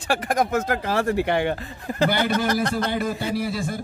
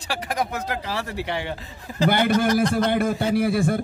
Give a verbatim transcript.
छक्का का पोस्टर कहाँ से दिखाएगा? वाइड बोलने से वाइड होता नहीं है जैसे